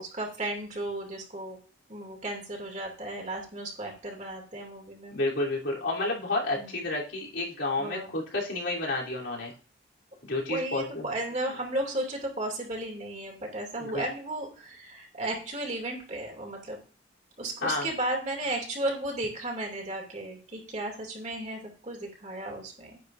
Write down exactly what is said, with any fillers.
उसका फ्रेंड जो जिसको कैंसर हो जाता है, लास्ट में उसको एक्टर बनाते हैं मूवी में। बिल्कुल बिल्कुल, और मतलब बहुत अच्छी हम्म, तरह की एक गांव में हाँ खुद का सिनेमा ही बना दिया उन्होंने, जो चीज वही तो, पॉसिबल। and हम लोग सोचे तो पॉसिबल ही नहीं है, बट ऐसा हुआ है। वो एक्चुअल इवेंट पे है वो, मतलब उस उसके हाँ बाद मैंने एक्चुअल वो देखा, मैंने जाके कि क्या सच में है, सब कुछ दिखाया उसमें।